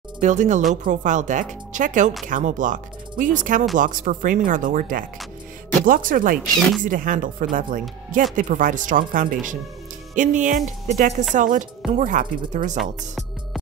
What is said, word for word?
Building a low-profile deck? Check out CamoBlock. We use Camo blocks for framing our lower deck. The blocks are light and easy to handle for leveling, yet they provide a strong foundation. In the end, the deck is solid and we're happy with the results.